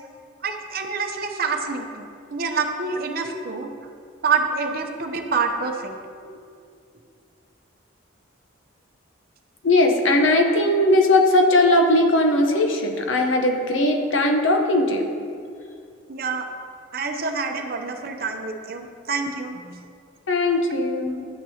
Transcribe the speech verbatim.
but it's endlessly fascinating. We are lucky enough to part enough to be part of it. Yes, and I think this was such a lovely conversation. I had a great time talking to you. Yeah, I also had a wonderful time with you. Thank you. Thank you.